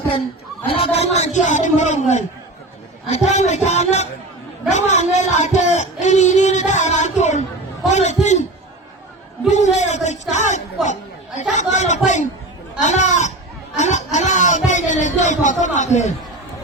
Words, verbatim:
ana ban man ci ari morongal ata me tana dama ne la ta iri iri da raton politin dune ka ta ko ata ga na pen ana ana ana bai da le ko ko ma ke